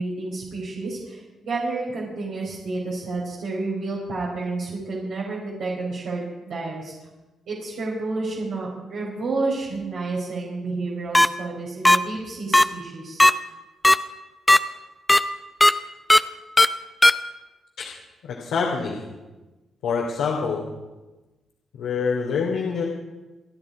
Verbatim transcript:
breeding species, gathering continuous data sets that reveal patterns we could never detect in short times. It's revolution- revolutionizing behavioral studies in the deep sea species. Exactly. For example, we're learning that